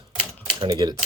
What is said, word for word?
trying to get it